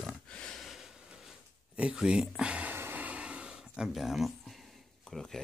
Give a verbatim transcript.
bottone. E qui abbiamo quello che è